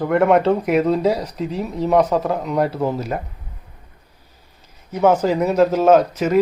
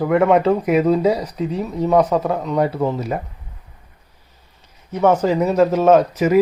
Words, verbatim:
ചൊവ്വയുടെ മാറ്റവും കേതുവിൻ്റെ സ്ഥിതിയും ഈ മാസം അത്ര നന്നായിട്ട് തോന്നുന്നില്ല. ഈ മാസം എന്തെങ്കിലും തരത്തിലുള്ള ചെറിയ